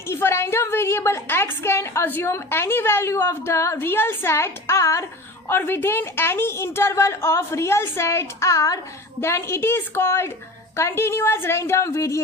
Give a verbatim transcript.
If a random variable x can assume any value of the real set R or within any interval of real set R, then it is called continuous random variable.